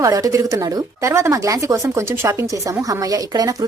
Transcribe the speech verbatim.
వాడు అటు తిరుగుతున్నాడు. తర్వాత మా గ్లాన్సీ కోసం కొంచెం షాపింగ్ చేసాము. అమ్మయ్య, ఇక్కడైనా